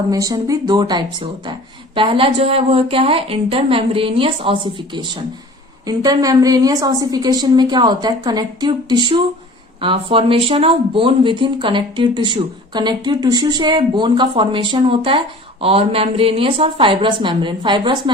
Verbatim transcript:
Formation भी दो type से होता है। पहला जो है वो क्या है, इंटरमेम्ब्रेनियस ऑसिफिकेशन। इंटरमेम्ब्रेनियस ऑसिफिकेशन में क्या होता है, connective tissue formation of bone with in connective tissue. Connective tissue से बोन का फॉर्मेशन होता है और मेम्ब्रेनियस और फाइब्रस मेम्ब्रेन। फाइब्रस